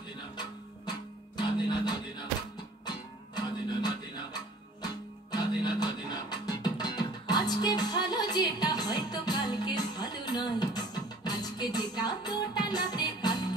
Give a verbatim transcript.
আজকে ভালো যেটা হয়তো কালকে ভালো নয়, আজকে যেটা তোটা নাতে